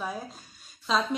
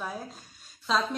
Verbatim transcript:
है। साथ में